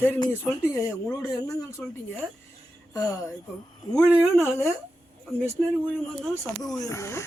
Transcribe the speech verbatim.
சரி, நீங்கள் சொல்லிட்டீங்க, உங்களோட எண்ணங்கள் சொல்லிட்டீங்க. இப்போ ஊழியம்னால மிஷினரி ஊழியமாக இருந்தாலும் சபை ஊழியம்